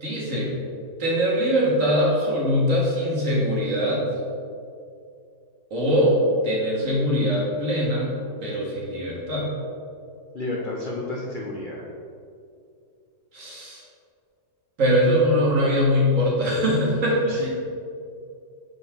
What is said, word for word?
Dice, tener libertad absoluta sin seguridad o tener seguridad plena pero sin libertad. Libertad absoluta sin seguridad. Pero eso es una, una vida muy corta. Sí,